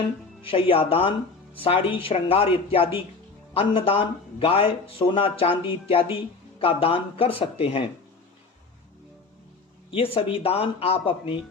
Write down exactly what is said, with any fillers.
शय्यादान, साड़ी, श्रृंगार इत्यादि, अन्नदान, गाय, सोना, चांदी इत्यादि का दान कर सकते हैं। ये सभी दान आप अपने